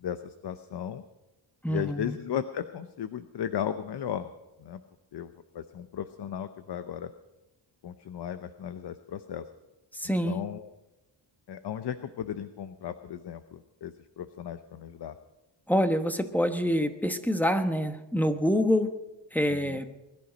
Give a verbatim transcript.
dessa situação, e às Uhum. vezes eu até consigo entregar algo melhor, né, porque eu vou vai ser um profissional que vai agora continuar e vai finalizar esse processo. Sim. Então, eh, aonde é que eu poderia encontrar, por exemplo, esses profissionais para me ajudar? Olha, você pode pesquisar, né, no Google, Uhum. eh